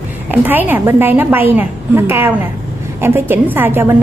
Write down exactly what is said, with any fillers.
Em thấy nè, bên đây nó bay nè, nó ừ. cao nè. Em phải chỉnh sao cho bên